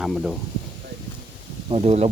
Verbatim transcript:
มาดูมาดูระ